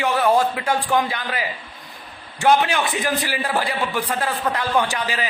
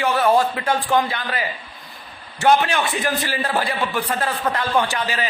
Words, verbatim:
Hospitals को हम जान रहे हैं जो अपने ऑक्सीजन सिलेंडर भजे सदर अस्पताल पहुंचा दे रहे हैं।